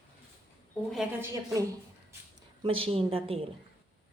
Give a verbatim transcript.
ਉਹ ਹੈਗਾ ਜੀ ਆਪਣੀ ਮਸ਼ੀਨ ਦਾ ਤੇਲ।